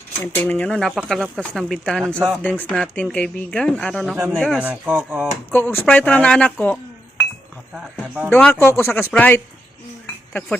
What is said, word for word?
Yan, tingnan nyo, no? Napakalakas ng bintahan ng soft drinks natin, kaibigan. Araw ng undas. Coke Sprite na na anak ko. Doha Coke sa ka Sprite. Tag